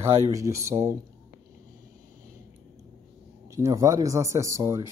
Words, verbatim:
raios de sol. Tinha vários acessórios.